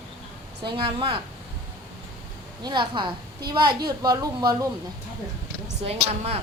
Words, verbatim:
สวยงามมากนี่แหละค่ะที่ว่ายืดวอลลุ่มวอลลุ่มเนี่ยสวยงามมาก